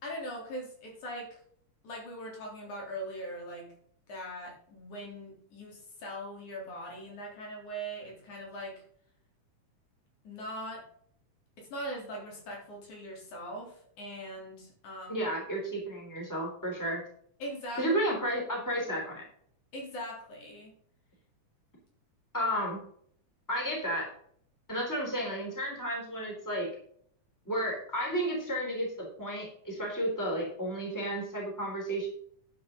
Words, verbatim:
I don't know, because it's like, like we were talking about earlier, like that when you sell your body in that kind of way, it's kind of like not, it's not as like respectful to yourself, and um, yeah, you're cheapening yourself for sure. Exactly. You're putting a price, a price tag on it. Exactly. Um, I get that. And that's what I'm saying. Like in certain times when it's like, where I think it's starting to get to the point, especially with the like OnlyFans type of conversation,